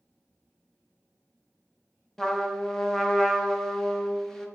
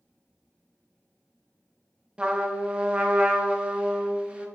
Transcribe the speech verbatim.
(no speech)